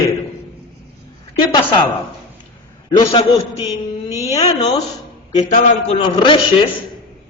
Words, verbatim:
¿Qué pasaba? Los agustinianos que estaban con los reyes